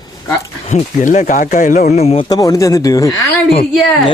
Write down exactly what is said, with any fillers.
எல்லாம் காக்கா எல்லாம் ஒண்ணு மொத்தமா ஒண்ணு சேர்ந்துட்டு